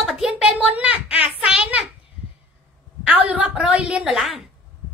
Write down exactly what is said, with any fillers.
ประเทศเป็นมนนะอาแซนนะเอาอยู่รอบเลยเรียนดอลลาร์